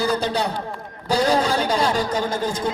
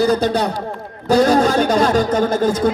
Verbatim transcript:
ತಂಡ ಗಮನ ಗಳಿಸಿಕೊಂಡು